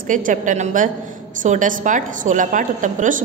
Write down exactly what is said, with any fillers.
के chapter number सोलह पाठ सोलह पाठ उत्तम पुरुष